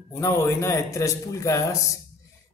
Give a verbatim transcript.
una bobina de tres pulgadas